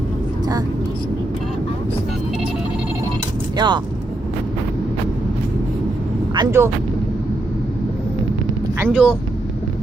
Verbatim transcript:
자. 야. 안 줘. 안 줘.